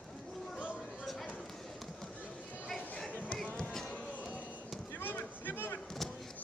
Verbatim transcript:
Keep moving, keep moving.